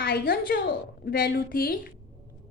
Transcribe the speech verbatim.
eigen जो value थी